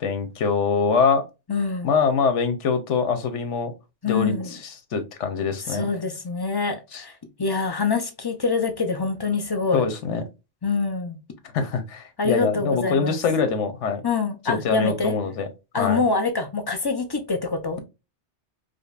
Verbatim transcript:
勉強は、うん。まあまあ、勉強と遊びも両立うん。しつつって感じですね。そうですね。いやー、話聞いてるだけで本当にすごい。そうですね。うん。あいやいや、でも僕りがとうござい40歳ぐらいます。でも、はい、うん。あ、仕事辞めようと思やめて。うので、あ、はい。もうあれか。もう稼ぎ切ってってこと？